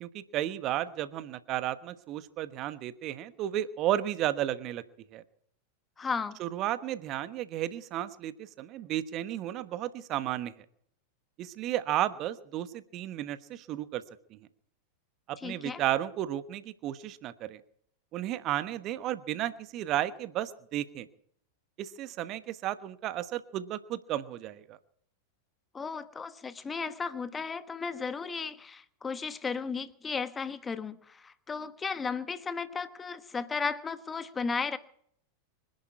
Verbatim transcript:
क्योंकि कई बार जब हम नकारात्मक सोच पर ध्यान देते हैं तो वे और भी ज़्यादा लगने लगती है। हाँ, शुरुआत में ध्यान या गहरी सांस लेते समय बेचैनी होना बहुत ही सामान्य है, इसलिए आप बस दो से तीन मिनट से शुरू कर सकती हैं। अपने ठीक है। विचारों को रोकने की कोशिश न करें, उन्हें आने दें और बिना किसी राय के बस देखें। इससे समय के साथ उनका असर खुद ब खुद कम हो जाएगा। ओह! तो सच में ऐसा होता है, तो मैं ज़रूर ये कोशिश करूँगी कि ऐसा ही करूँ। तो क्या लंबे समय तक सकारात्मक सोच बनाए रख